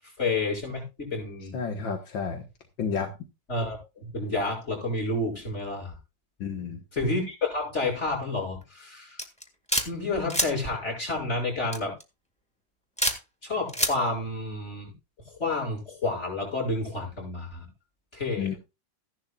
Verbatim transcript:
เฟย์ใช่ไหมที่เป็นใช่ครับใช่เป็นยักษ์เออเป็นยักษ์แล้วก็มีลูกใช่ไหมล่ะอืมสิ่งที่พี่ประทับใจภาพนั้นเหรอพี่ประทับใจฉากแอคชั่นนะในการแบบชอบความขว้างขวานแล้วก็ดึงขวานกลับมาเท่อืม